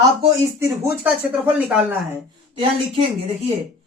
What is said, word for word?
आपको इस त्रिभुज का क्षेत्रफल निकालना है। तो यहाँ लिखेंगे, देखिए